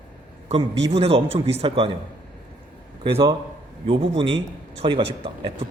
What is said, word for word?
그럼 미분해도 엄청 비슷할 거 아니야. 그래서 요 부분이 처리가 쉽다. 에프